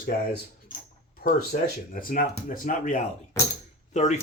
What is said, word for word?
guys per session. That's not that's not reality. thirty